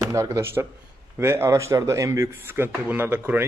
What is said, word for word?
arkadaşlar. Ve araçlarda en büyük sıkıntı, bunlar da kronik.